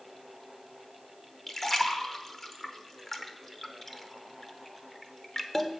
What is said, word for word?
(no speech)